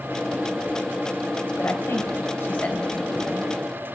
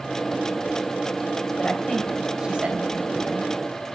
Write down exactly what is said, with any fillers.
"But I think," she said meditatively,